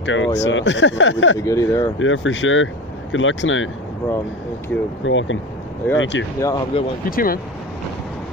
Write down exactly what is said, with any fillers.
Go, oh, yeah. So. That's a goodie there. Yeah, for sure. Good luck tonight. No problem. Thank you. You're welcome. Yeah. Thank you. Yeah, have a good one. You too, man.